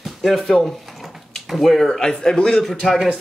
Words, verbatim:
in a film where I, I believe the protagonist